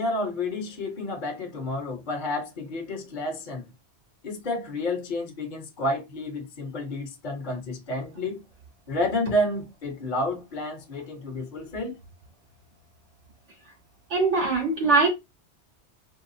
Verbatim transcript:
We are already shaping a better tomorrow. Perhaps the greatest lesson is that real change begins quietly with simple deeds done consistently rather than with loud plans waiting to be fulfilled. In the end, life